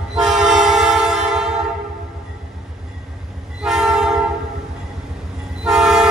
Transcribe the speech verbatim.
(no speech)